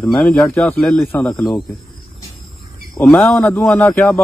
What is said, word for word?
मैं भी जट चास ले लिसा दा खलो के मैं उन्हें दुआ ना क्या